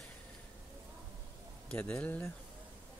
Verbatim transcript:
Gadelle